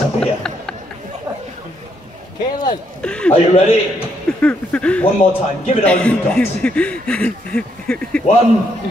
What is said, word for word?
Yeah. Caleb! Are you ready? One more time. Give it all you've got. One.